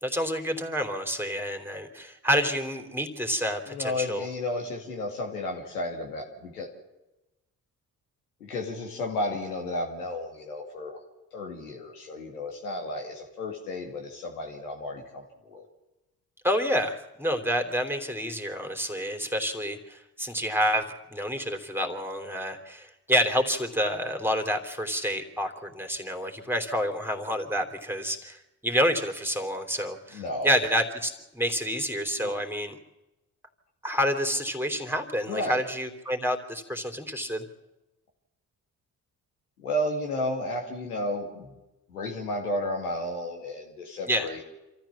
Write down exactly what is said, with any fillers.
That sounds like a good time, honestly, and and how did you m meet this, uh, You know, and and, potential you know, it's just, you know, something I'm excited about because because this is somebody, you know, that I've known, you know, for thirty years. So, you know, it's not like it's a first date, but it's somebody, you know, I'm already comfortable with. Oh, yeah. No, that that makes it easier, honestly, especially since you have known each other for that long, uh, yeah, it helps with, uh, a lot of that first date awkwardness, you know, like, you guys probably won't have a lot of that because you've known each other for so long, so, yeah, No. that just makes it easier, so, I mean, how did this situation happen? Like, how Right. did you find out this person was interested? Well, you know, after, you know, raising my daughter on my own and just Yeah. separate